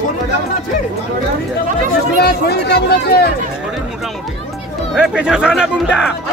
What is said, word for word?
শরীর কেমন আছে? শরীর মোটামুটি।